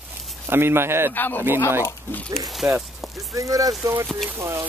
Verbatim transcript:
I mean my head. Ammo, I mean ammo. my chest. This thing would have so much recoil.